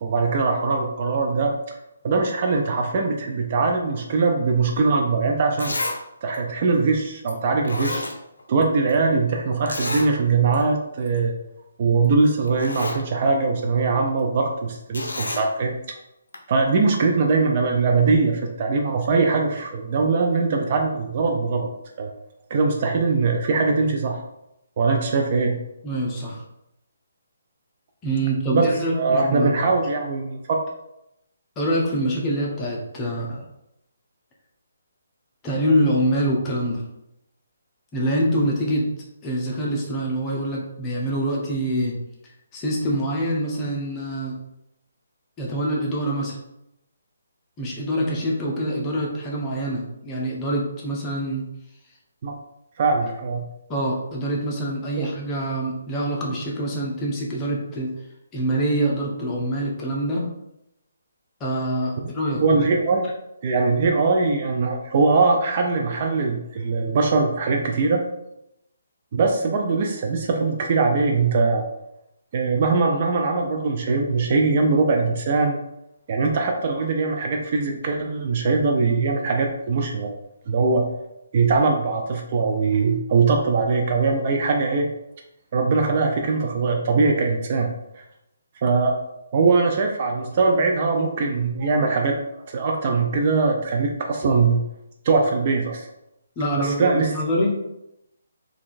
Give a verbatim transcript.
وبعد كده راح واخد القرار ده، فده مش حل، أنت حرفيًا بت بتعالج مشكلة بمشكلة أكبر، يعني أنت عشان تح تحل الغش أو تعالج الغش تودّي العيال يمتحنوا في آخر الدنيا في الجامعات آآ، ودول لسه صغيرين ما عارفينش حاجة وثانوية عامة وضغط وstress ومش عارف إيه، فدي مشكلتنا دايمًا الأب الأبدية في التعليم أو في أي حاجة في الدولة، إن أنت بتعالج غلط بغلط، فكده مستحيل إن في حاجة تمشي صح، والّا أنت شايف إيه؟ أيوه صح. إمم، طب إيه بس رأيك في فإحنا بنحاول يعني نفكر. إيه رأيك في المشاكل اللي هي بتاعة تقليل العمال والكلام ده؟ اللي هينتج نتيجة الذكاء الاصطناعي، اللي هو يقول لك بيعملوا دلوقتي system معين مثلًا يتولى الإدارة مثلًا، مش إدارة كشركة وكده، إدارة حاجة معينة، يعني إدارة مثلًا م فاهمك آه. آه، إدارة مثلًا أي حاجة ليها علاقة بالشركة، مثلًا تمسك إدارة المالية، إدارة العمال، الكلام ده. آآ، إيه رأيك؟ هو الAI يعني الAI أنا هو آه حَل محل ال ال البشر في حاجات كتيرة، بس برضه لسه لسه فاضل كتير عليه، أنت آآ مهما مهما عمل برضه مش هي مش هييجي جنب ربع الإنسان، يعني أنت حتى لو قدر يعمل حاجات physical مش هيقدر يعمل حاجات emotional، اللي هو يتعامل بعاطفته أو ي أو يطبطب عليك أو يعمل أي حاجة إيه ربنا خلقها فيك أنت خ طبيعي كإنسان، فهو أنا شايف على المستوى البعيد آه ممكن يعمل حاجات أكتر من كده تخلّيك أصلًا تقعد في البيت أصلًا، لأ، أنا بس من لأ وجهة لسه. نظري